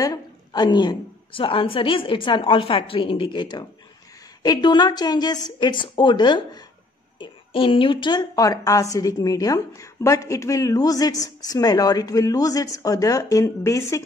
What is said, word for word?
onion. So answer is it's an olfactory indicator. It do not changes its odor in neutral or acidic medium, but it will lose its smell or it will lose its odor in basic